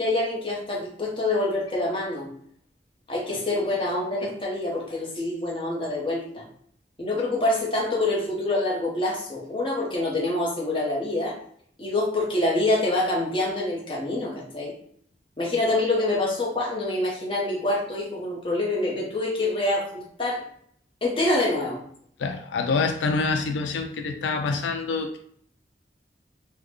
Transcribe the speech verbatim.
hay alguien que va a estar dispuesto a devolverte la mano. Hay que ser buena onda en esta vida porque recibís buena onda de vuelta. Y no preocuparse tanto por el futuro a largo plazo. Una, porque no tenemos asegurada la vida. Y dos, porque la vida te va cambiando en el camino, ¿cachai? Imagínate a mí lo que me pasó cuando me imaginé a mi cuarto hijo con un problema y me, me tuve que reajustar entera de nuevo. Claro, a toda esta nueva situación que te estaba pasando,